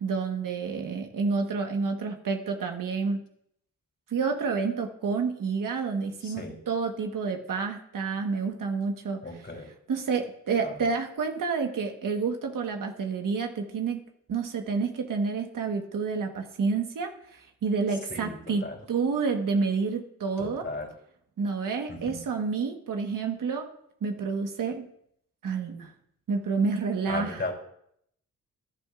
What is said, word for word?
donde en otro, en otro aspecto también fui a otro evento con I G A donde hicimos Sí, todo tipo de pastas, me gusta mucho. ok. No sé, te, te das cuenta de que el gusto por la pastelería te tiene, no sé, tenés que tener esta virtud de la paciencia y de la Sí, total, exactitud de, de medir todo, total. ¿no ves? Ujú. Eso a mí, por ejemplo, me produce calma, me, pro- me Ah, relaja. mira.